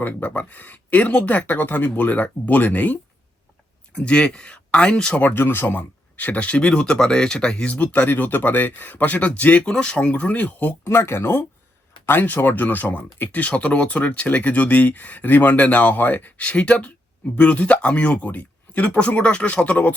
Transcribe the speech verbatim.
অনেক ব্যাপার। এর মধ্যে একটা কথা আমি বলে বলে নেই যে আইন সবার জন্য সমান, সেটা শিবির হতে পারে, সেটা হিজবুত তাহরির হতে পারে, বা সেটা যে কোনো সংগঠনই হোক না কেন, আইন সবার জন্য সমান। একটি সতেরো বছরের ছেলেকে যদি রিমান্ডে নেওয়া হয় সেইটার বিরোধিতা আমিও করি, কিন্তু প্রসঙ্গটা আসলে সতেরো বছর